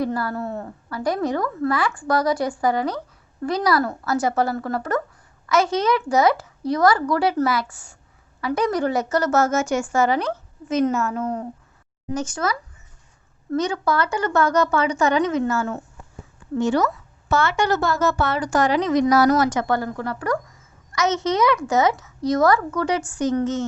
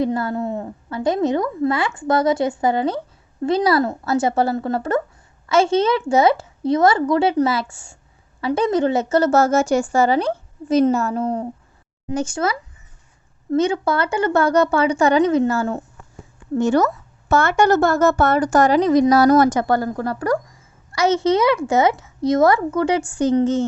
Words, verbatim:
విన్నాను అంటే మీరు మ్యాథ్స్ బాగా చేస్తారని విన్నాను అని చెప్పాలనుకున్నప్పుడు I here that you are good at maths అంటే మీరు లెక్కలు బాగా చేస్తారని విన్నాను. నెక్స్ట్ వన్, మీరు పాటలు బాగా పాడుతారని విన్నాను. మీరు పాటలు బాగా పాడుతారని విన్నాను అని చెప్పాలనుకున్నప్పుడు I here that you are good at singing.